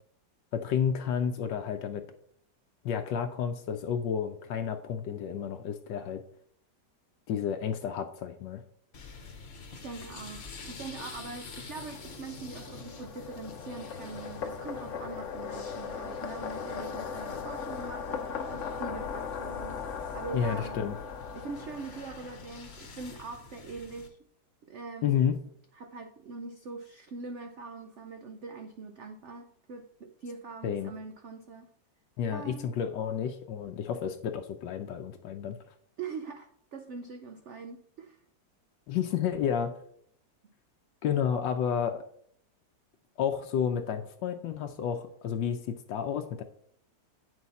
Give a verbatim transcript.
verdrängen kannst oder halt damit ja, klarkommst, dass irgendwo ein kleiner Punkt in dir immer noch ist, der halt diese Ängste hat, sag ich mal. Ich denke auch. Ich denke auch, aber ich glaube, es gibt Menschen, die auch so gut differenzieren können. Das kommt auch an auf den Menschen. Ja, das stimmt. Ich finde es schön, wie du darüber denkst. Ich bin auch sehr ähnlich. Ähm, mhm. Habe halt noch nicht so schlimme Erfahrungen gesammelt und bin eigentlich nur dankbar für die Erfahrungen, die ich sammeln konnte. Ja, ich zum Glück auch nicht und ich hoffe, es wird auch so bleiben bei uns beiden dann. Ja, das wünsche ich uns beiden. Ja, genau, aber auch so mit deinen Freunden hast du auch, also wie sieht es da aus mit der